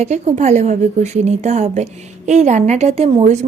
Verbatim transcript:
এটাকে খুব ভালোভাবে কষিয়ে নিতে হবে। এই রান্নাটাতে মরিচ